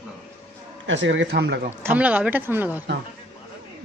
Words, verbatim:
ऐसे करके थंब लगाओ, थंब लगाओ बेटा, थंब लगाओ। हाँ